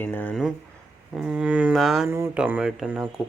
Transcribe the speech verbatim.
ನಾನು ನಾನು ಟೊಮೆಟೊನ ಕುಕ್